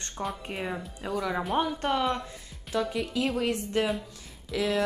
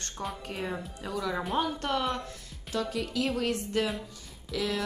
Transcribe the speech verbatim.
kažkokį euro remonto tokį įvaizdį. Ir